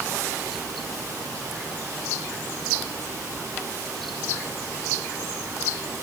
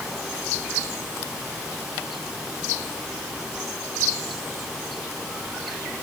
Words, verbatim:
(no speech)